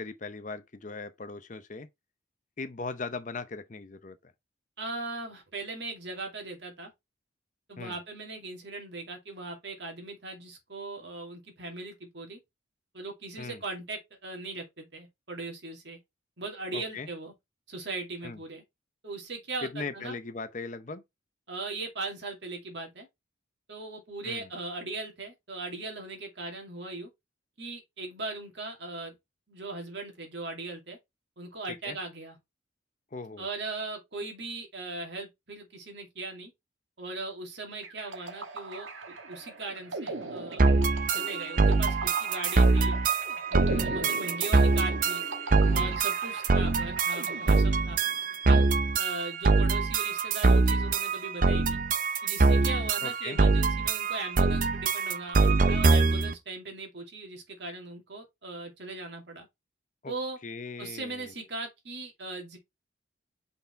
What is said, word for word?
मेरी पहली बार की जो है पड़ोसियों से, ये बहुत ज़्यादा बना के रखने की ज़रूरत है? अ, पहले मैं एक जगह पे रहता था, तो वहाँ हुँ, पे मैंने एक इंसिडेंट देखा कि वहाँ पे एक आदमी था जिसको अ, उनकी फैमिली थी पूरी, और वो किसी से हुँ, कॉन्टैक्ट अ, नहीं रखते थे पड़ोसियों से। बहुत अड़ियल ओके। थे वो सोसाइटी में हुँ, पूरे। तो उससे क्या होता कितने था ना, पहले की बात है ये लगभग? अ, ये पाँच साल पहले की बात है। तो वो पूरे हुँ, अ, अड़ियल थे, तो अड़ियल होने के कारण हुआ यूँ कि एक बार उनका अ, जो हस्बैंड थे, जो अड़ियल थे, उनको ठीक है। अटैक आ गया। ओहो! और अ, कोई भी अ, हेल्प फिर किसी ने किया नहीं, और अ, उस समय क्या हुआ ना कि वो उ उसी कारण से अ, चले गए। उनके पास खुद की गाड़ी थी, अ, मतलब महँगी वाली कार थी, और सब कुछ था, घर था, मतलब सब था। पर अ, जो पड़ोसी और रिश्तेदार, वो चीज़ उन्होंने कभी बताई नहीं। तो जिससे क्या हुआ ना कि ओके। इमरजेंसी में उनको एम्बुलेंस पे डिपेंड होना अ, पड़ा, और एम्बुलेंस टाइम पे नहीं पहुँची, जिसके कारण उनको अ, चले जाना पड़ा। तो ओके। उससे मैंने सीखा कि अ, जि